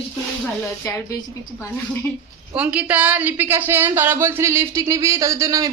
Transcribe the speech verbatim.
খুবই ভালো আছে, আর বেশি কিছু বানানো নেই। অঙ্কিতা, লিপিকা সেন, তোরা বলছিলি লিপস্টিক নিবি, তাদের জন্য আমি